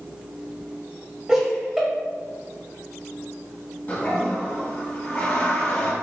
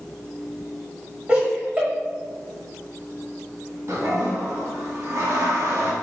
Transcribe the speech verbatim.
(no speech)